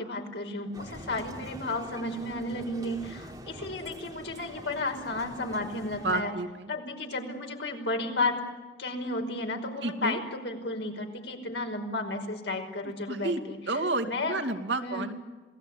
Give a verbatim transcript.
बात कर रही हूँ, उसे सारे मेरे भाव समझ में आने लगेंगे। इसीलिए देखिए मुझे ना ये बड़ा आसान-सा माध्यम लगता है। वाक़ई में। अब देखिए जब भी मुझे कोई बड़ी बात कहनी होती है ना, तो वो मैं ठीक है। टाइप तो बिल्कुल नहीं करती कि इतना लंबा मैसेज टाइप करो चलो वही बैठ के। तो, मैं इतना लंबा हुँ। कौन?